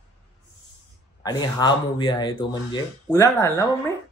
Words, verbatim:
आणि हा मूवी आहे तो म्हणजे उलाढाल ना मम्मी.